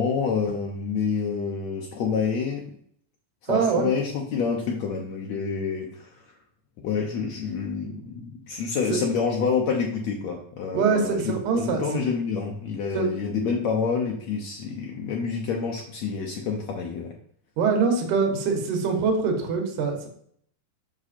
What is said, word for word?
Euh, mais euh, Stromae, enfin Ah ouais. Stromae, je trouve qu'il a un truc quand même. Il est, ouais, je, je- ça, ça me C'est- dérange vraiment pas de l'écouter quoi. Ouais, Euh, c'est c'est J'écoute vraiment pas tout le ça. temps, mais C'est j'aime bien. Il a, il a des belles paroles et puis c'est- même musicalement, je trouve que c'est c'est comme travailler. Ouais. Ouais, non, c'est comme, c'est c'est son propre truc. Ça,